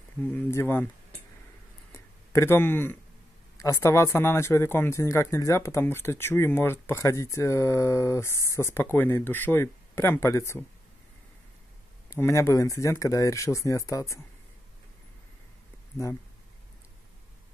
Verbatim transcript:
диван. Притом оставаться на ночь в этой комнате никак нельзя, потому что Чуи может походить э, со спокойной душой прямо по лицу. У меня был инцидент, когда я решил с ней остаться. Да.